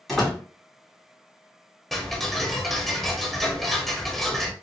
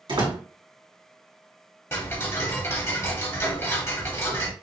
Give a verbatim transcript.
(no speech)